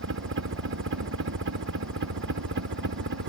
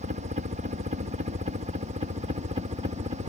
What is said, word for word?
(no speech)